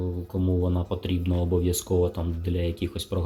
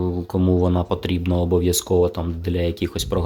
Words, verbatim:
кому вона потрібна обов'язково там для якихось програм.